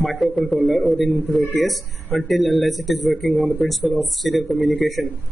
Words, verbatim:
microcontroller or in Proteus until unless it is working on the principle of serial communication.